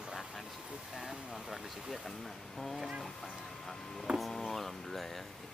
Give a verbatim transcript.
kontrakan di situ kan, kontrak di situ ya kena. Oh. Tempat. Alhamdulillah. Oh, alhamdulillah ya.